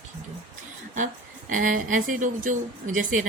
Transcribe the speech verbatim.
ठीक है। अब ऐसे लोग जो जैसे